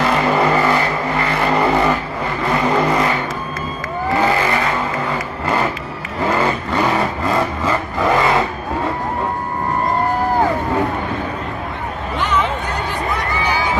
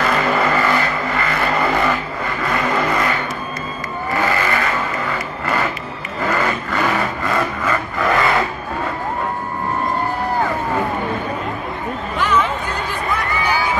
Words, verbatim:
(no speech)